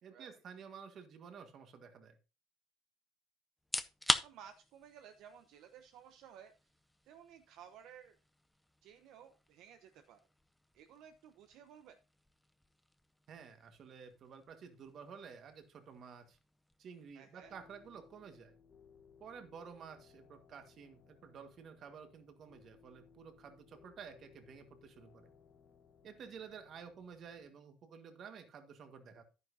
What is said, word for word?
এতে রাইট। স্থানীয় মানুষের জীবনেও সমস্যা দেখা দেয়। তো মাছ কমে গেলে যেমন জেলেদের সমস্যা হয়, তেমনি খাবারের চেইনেও ভেঙে যেতে পারে। এগুলো একটু বুঝিয়ে বলবেন? হ্যাঁ, আসলে প্রবাল প্রাচীর দুর্বল হলে আগে ছোট মাছ, চিংড়ি হ্যাঁ, বা হ্যাঁ। কাঁকড়াগুলো কমে যায়। পরে বড় মাছ, এরপর কাছিম, এরপর ডলফিনের খাবারও কিন্তু কমে যায়। ফলে পুরো খাদ্য চক্রটা একে একে ভেঙে পড়তে শুরু করে। এতে জেলেদের আয়ও কমে যায় এবং উপকূলীয় গ্রামে খাদ্য সংকট দেখা দেয়।